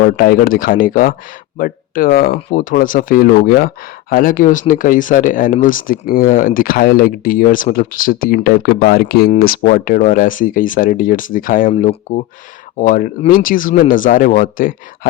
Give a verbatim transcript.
और टाइगर दिखाने का, बट वो थोड़ा सा फेल हो गया। हालांकि उसने कई सारे एनिमल्स दिखाए लाइक डियर्स, मतलब जैसे तीन टाइप के, बार्किंग, स्पॉटेड और ऐसे ही कई सारे डियर्स दिखाए हम लोग को। और मेन चीज़ उसमें नज़ारे बहुत थे।